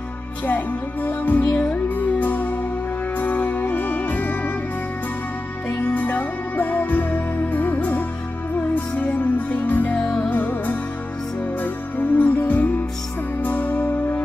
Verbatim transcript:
chạy ngược lòng nhớ nhau. Tình đó bao lâu vui duyên tình đầu rồi cũng đến sau.